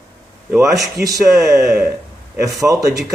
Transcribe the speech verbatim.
Eu acho que isso é, é falta de